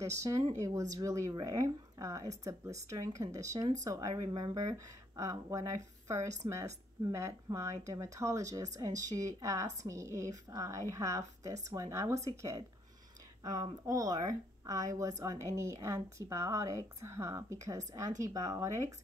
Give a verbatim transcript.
condition. It was really rare. Uh, it's the blistering condition. So I remember uh, when I first met, met my dermatologist, and she asked me if I have this when I was a kid, um, or I was on any antibiotics, uh, because antibiotics